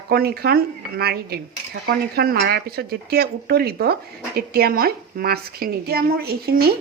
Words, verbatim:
ঢাকনিখন মাৰি দিম। ঢাকনিখন মাৰাৰ পিছত যেতিয়া উতলিব তেতিয়া মই মাছখিনি এতিয়া মোৰ এইখিনি